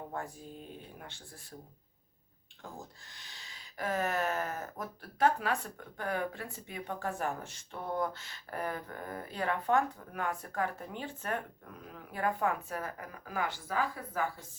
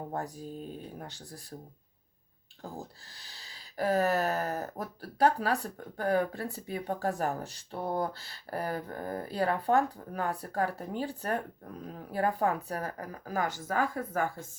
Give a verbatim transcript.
на увазі наше ЗСУ. Вот. Вот так нас, в принципі, показало, що Іерафант в нас і карта Мір, це Іерафант, це наш захист, захист